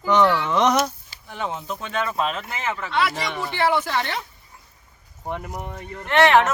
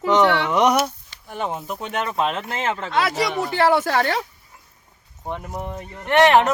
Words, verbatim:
ઓહો અલા ઓન તો કોઈ દાડો પાડો જ નહીં આપડા આજે બુટી આલો છે આર્યો કોનમાં યાર એ